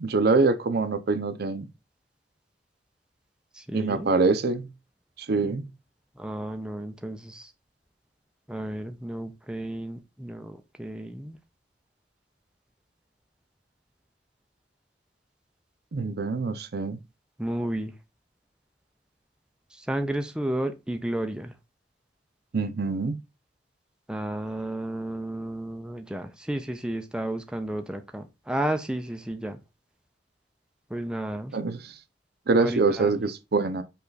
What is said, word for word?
Yo la veía como No Pain No Gain y me Sí. aparece, sí, Ah, no, entonces, a ver, no pain, no gain. bueno, no sé. Movie. Sangre, sudor y gloria. Ujú. Ah, ya. Sí, sí, sí, estaba buscando otra acá. Ah, sí, sí, sí, ya. Pues nada. Es graciosa, es, Ahorita, es buena.